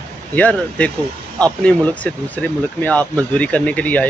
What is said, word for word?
यार देखो, अपने मुल्क से दूसरे मुल्क में आप मजदूरी करने के लिए आए